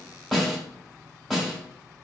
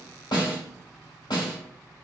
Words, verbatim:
(no speech)